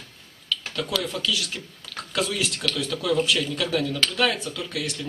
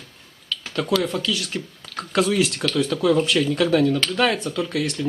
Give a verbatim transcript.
Такое фактически казуистика, то есть такое вообще никогда не наблюдается, только если